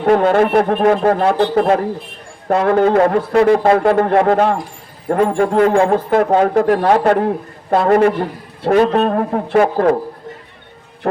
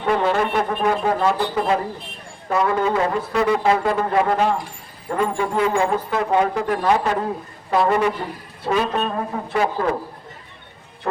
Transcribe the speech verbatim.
লড়াইটা যদি আমরা না করতে পারি তাহলে এই অবস্থাটা পাল্টানো যাবে না, এবং যদি এই অবস্থা পাল্টাতে না পারি তাহলে যে দুর্নীতির চক্র